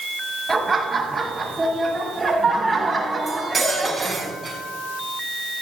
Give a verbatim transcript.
(no speech)